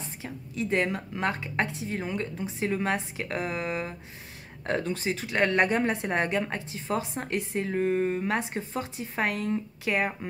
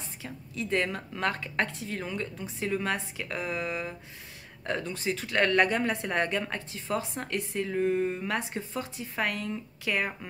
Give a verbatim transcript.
Idem, marque Activilong. Donc c'est le masque, euh, euh, donc c'est toute la, la gamme là, c'est la gamme Actiforce et c'est le masque Fortifying Care